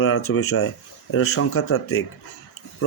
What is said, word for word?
আলোচ্য বিষয়। এটা সংখ্যাতাত্ত্বিক।